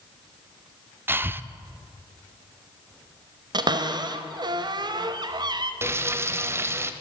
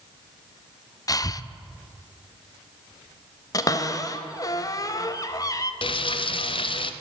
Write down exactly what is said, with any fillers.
(no speech)